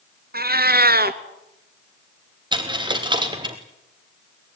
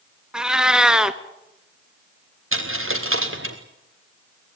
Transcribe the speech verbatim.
(no speech)